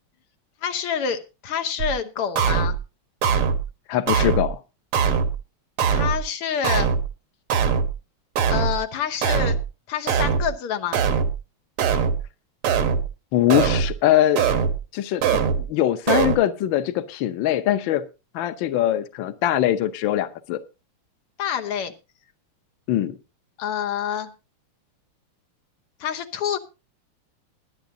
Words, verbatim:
它是它是狗吗？它不是狗。它是呃，它是它是三个字的吗？不是，呃，就是有三个字的这个品类，但是它这个可能大类就只有两个字。大类，嗯，呃，它是兔